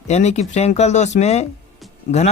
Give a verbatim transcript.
यानी कि फ्रैंकल दोष में घना